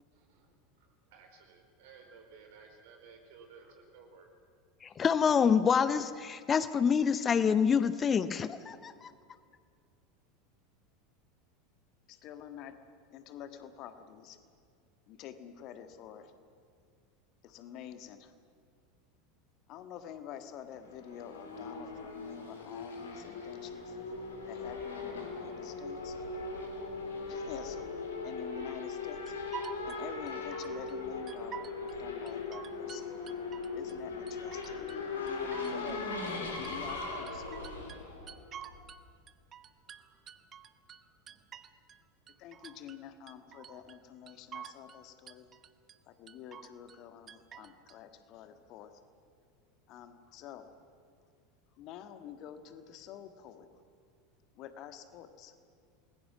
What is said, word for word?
Come on, Wallace. That's for me to say and you to think. Still on our intellectual properties and taking credit for it. It's amazing. I don't know if anybody saw that video of Donald Trump naming all these inventions that happened in the United States. Yes, in the United States. And every invention that he named off was done by a black person. Isn't that interesting? Thank you, Gina, um, for that information. I saw that story like a year or two ago. I'm, I'm glad you brought it forth. Um, so, now we go to the Soul Poet with our sports.